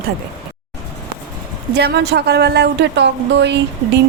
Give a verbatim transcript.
থাকে। যেমন সকালবেলা উঠে টক দই, ডিম